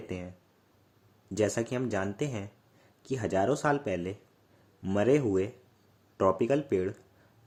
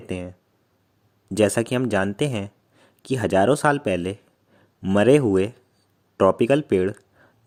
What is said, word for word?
कहते हैं। जैसा कि हम जानते हैं कि हजारों साल पहले मरे हुए ट्रॉपिकल पेड़